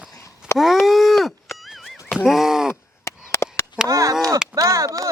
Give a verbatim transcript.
Babu, babu.